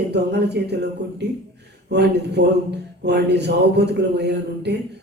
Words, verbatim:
దొంగల చేతిలో కొట్టి వాడిని వాడిని సావు బతుకులం అయ్యానుంటే